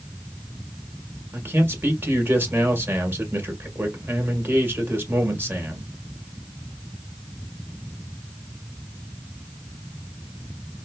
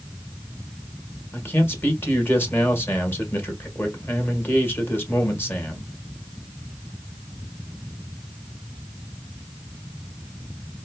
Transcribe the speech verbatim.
"I can't speak to you just now, Sam," said Mister Pickwick. "I am engaged at this moment, Sam."